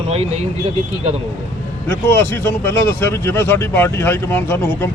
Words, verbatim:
ਸੁਣਵਾਈ ਨਹੀਂ ਹੁੰਦੀ ਤਾਂ ਅੱਗੇ ਕੀ ਕਦਮ ਹੋਊਗਾ? ਦੇਖੋ, ਅਸੀਂ ਤੁਹਾਨੂੰ ਪਹਿਲਾਂ ਦੱਸਿਆ ਵੀ ਜਿਵੇਂ ਸਾਡੀ ਪਾਰਟੀ ਹਾਈ ਕਮਾਨ ਸਾਨੂੰ ਹੁਕਮ